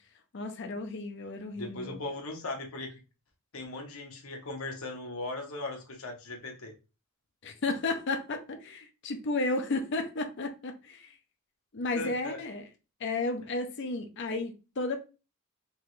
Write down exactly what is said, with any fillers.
Nossa, era horrível, era Depois o horrível. povo não sabe, porque tem um monte de gente que fica conversando horas e horas com o chat G P T. Tipo eu. Mas é, é, é assim, aí toda